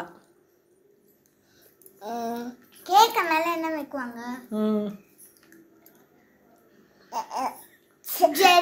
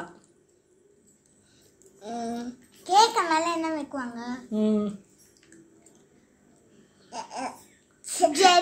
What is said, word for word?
Cake மேல என்ன வைக்குவாங்க?